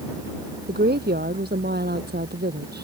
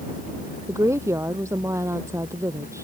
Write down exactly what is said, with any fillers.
The graveyard was a mile outside the village.